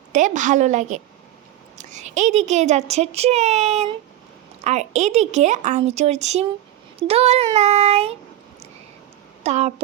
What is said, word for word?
দেখতে ভালো লাগে। এইদিকে যাচ্ছে ট্রেন, আর এদিকে আমি চড়ছি দোলনায়। তারপর